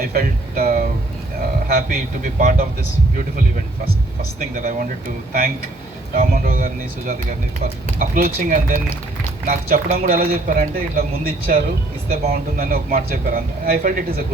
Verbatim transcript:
I felt uh, uh, happy to be part of this beautiful event. First, first thing that I wanted to thank Raman Rao Garni, Sujata Garni for approaching and then నాకు చెప్పడం కూడా ఎలా చెప్పారంటే ఇట్లా ముందు ఇచ్చారు ఇస్తే బాగుంటుందని ఒక మాట చెప్పారు. I felt it is a good